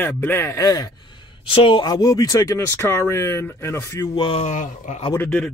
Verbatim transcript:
blah. So I will be taking this car in in a few, uh, I would have did it